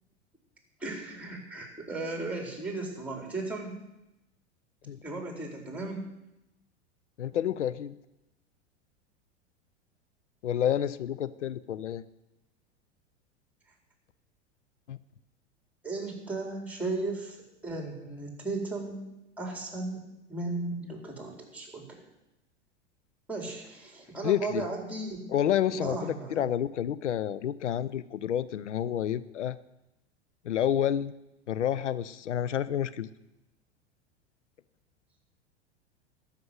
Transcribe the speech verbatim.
آه ماشي، مين يا اسطى؟ رابع تيتم. رابع تيتم تمام. انت لوكا اكيد، ولا يانس ولوكا التالت ولا ايه؟ انت شايف ان تيتم احسن من لوكا دونتش؟ اوكي ماشي. انا الرابع عندي والله. بص انا قلت لك كتير على لوكا. لوكا لوكا عنده القدرات ان هو يبقى الاول بالراحه، بس انا مش عارف ايه مشكلته.